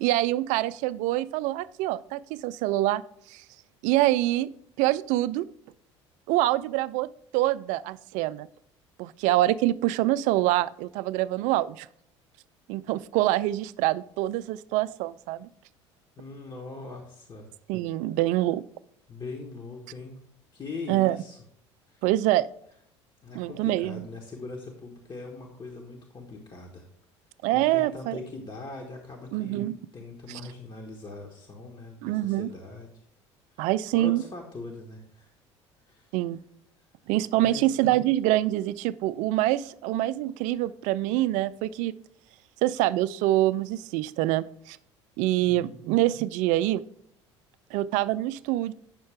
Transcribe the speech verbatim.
E aí um cara chegou e falou, aqui, ó, tá aqui seu celular. E aí, pior de tudo, o áudio gravou toda a cena. Porque a hora que ele puxou meu celular, eu tava gravando o áudio. Então ficou lá registrado toda essa situação, sabe? Nossa. Sim, bem louco. Bem louco, hein? Que é. Isso. Pois é. É muito mesmo. Né? A segurança pública é uma coisa muito complicada. É. Não tem tanta equidade, acaba que uhum. tem muita marginalização, né, da uhum. sociedade. Ai, sim. Outros fatores, né? Sim. Principalmente é. em cidades grandes. E, tipo, o mais, o mais incrível pra mim, né, foi que, você sabe, eu sou musicista, né? E nesse dia aí, eu tava no estúdio,